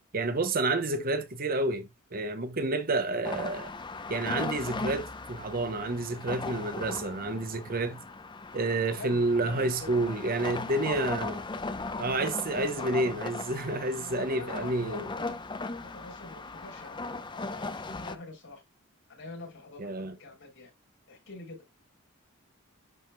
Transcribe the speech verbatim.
يعني بص انا عندي ذكريات كتير قوي، آه، ممكن نبدا. آه، يعني عندي ذكريات في الحضانه، عندي ذكريات من المدرسه، عندي ذكريات آه، في الهاي سكول. يعني الدنيا. اه عايز عايز منين؟ عايز عايز اني في اني. حاجه الصراحه. انا انا في الحضانه يا كان كعماد يعني. احكي لي كده.